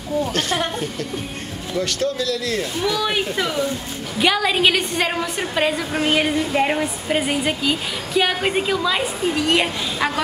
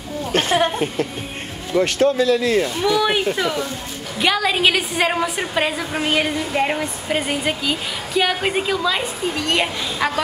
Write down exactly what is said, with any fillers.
Gostou, Mileninha? Muito! Galerinha, eles fizeram uma surpresa pra mim, eles me deram esses presentes aqui, que é a coisa que eu mais queria. Agora